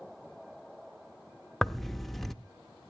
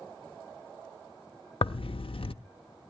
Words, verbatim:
(no speech)